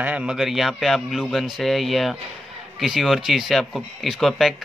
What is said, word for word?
है, मगर यहाँ पे आप ग्लू गन से या किसी और चीज़ से आपको इसको पैक